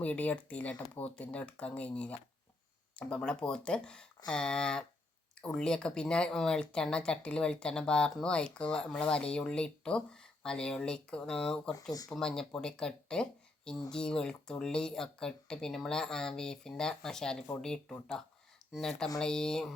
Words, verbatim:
Video എടുത്തില്ല കേട്ടോ, പോത്തിൻ്റെ എടുക്കാൻ കഴിഞ്ഞില്ല. അപ്പോൾ നമ്മളെ പോത്ത് ഉള്ളിയൊക്കെ പിന്നെ വെളിച്ചെണ്ണ ചട്ടിയിൽ വെളിച്ചെണ്ണ പാർന്നു, അതിക്ക് നമ്മൾ വലിയുള്ളി ഇട്ടു. വലിയുള്ളിക്ക് കുറച്ച് ഉപ്പും മഞ്ഞൾപ്പൊടിയൊക്കെ ഇട്ട് ഇഞ്ചി വെളുത്തുള്ളി ഒക്കെ ഇട്ട് പിന്നെ നമ്മൾ ബീഫിൻ്റെ മസാലപ്പൊടി ഇട്ടു കേട്ടോ. എന്നിട്ട് നമ്മൾ ഈ